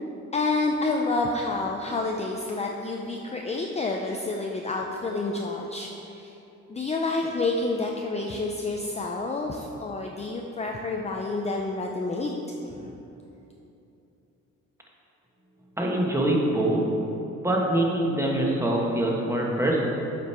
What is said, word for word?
And I love how holidays let you be creative and silly without feeling judged. Do you like making decorations yourself or do you prefer buying them ready made? I enjoy both, but making them yourself feels more personal.